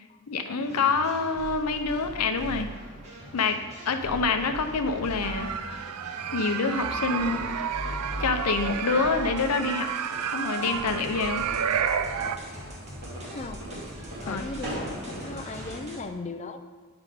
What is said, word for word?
Vẫn có mấy đứa, à đúng rồi, bà ở chỗ bà nó có cái vụ là nhiều đứa học sinh cho tiền một đứa để đứa đó đi học, xong rồi đem tài liệu vào. Không, không ai dám làm điều đó.